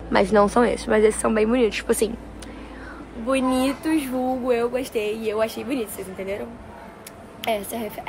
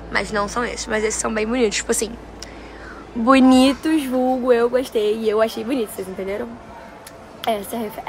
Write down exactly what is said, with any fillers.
Mas não são esses, mas esses são bem bonitos, tipo assim, bonitos, vulgo, eu gostei e eu achei bonito, vocês entenderam? Essa é a referência.